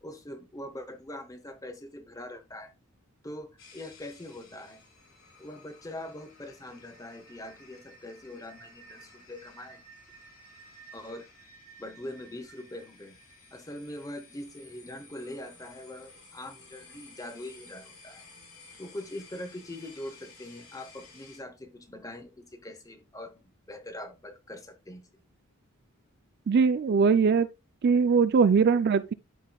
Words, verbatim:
उस वह बटुआ हमेशा पैसे से भरा रहता है। तो यह कैसे होता है? वह बच्चा बहुत परेशान रहता है कि आखिर ये सब कैसे हो रहा। मैंने दस रुपए कमाए और बटुए में बीस रुपए हो गए। असल में वह जिस हिरण को ले आता है वह आम हिरण नहीं, जादुई हिरण होता है। तो कुछ इस तरह की चीजें जोड़ सकते हैं। आप अपने हिसाब से कुछ बताएं इसे कैसे और बेहतर आप बत- कर सकते हैं इसे। जी, वही है कि वो जो हिरण रहती